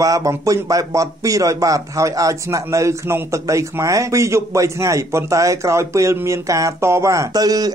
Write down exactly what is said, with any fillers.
và bằng pin bài bọt pi rồi bạt hỏi ai nặng nơi không thực đây khmái pi dục bảy ngày còn tay còi pil miên cà to ba từ